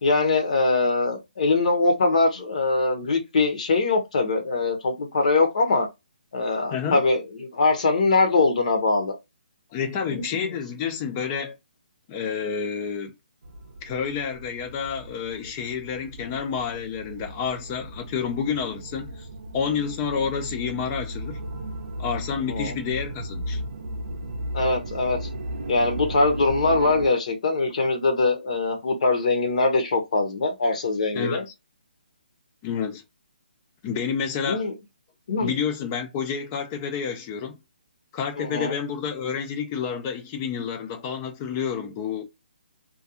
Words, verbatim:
Yani eee, elimde o kadar eee, büyük bir şey yok tabii. Eee, toplu para yok ama eee Hı hı. tabii arsanın nerede olduğuna bağlı. E tabii bir şeydir bilirsin böyle e, köylerde ya da e, şehirlerin kenar mahallelerinde arsa atıyorum bugün alırsın. on yıl sonra orası imara açılır. Arsan müthiş bir değer kazanır. Evet, evet. Yani bu tarz durumlar var gerçekten. Ülkemizde de e, bu tarz zenginler de çok fazla. Arsa zengini. Evet. Evet. Benim mesela Bu Hı biliyorsun ben Kocaeli Kartepe'de yaşıyorum. Kartepe'de hı. ben burada öğrencilik yıllarımda iki bin yıllarında falan hatırlıyorum bu